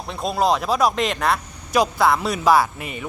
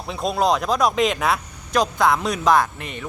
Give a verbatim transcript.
เป็นโครงหล่อเฉพาะดอกเบสนะจบ สามหมื่น บาทนี่